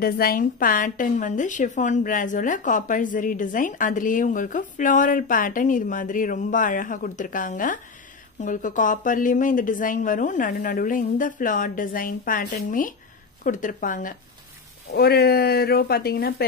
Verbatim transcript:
Design pattern வந்து chiffon பிராசோல copper zari design. அதுலயே உங்களுக்கு ஃப்ளோரல் பேட்டர்ன் இது மாதிரி ரொம்ப அழகா கொடுத்திருக்காங்க. உங்களுக்கு காப்பர்லயுமே இந்த டிசைன் வரும், நடு நடுவுல இந்த ஃப்ளவர் டிசைன் பேட்டர்னுமே கொடுத்திருப்பாங்க. ஒரு ரோ பாத்தீங்கன்னா